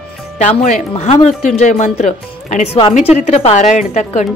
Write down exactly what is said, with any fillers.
त्यामुळे महामृत्युंजय मंत्र आणि स्वामी चरित्र पारायण त्या